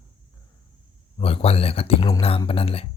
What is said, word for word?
ลอยควันเลยก็ทิ้งลงน้ำปะนั่นเลย